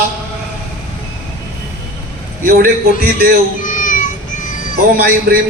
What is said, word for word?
एवढे कोटी देव ओम आई ब्रीम